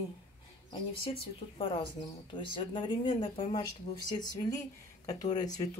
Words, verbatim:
Они все цветут по-разному. То есть одновременно поймать, чтобы все цвели, которые цветут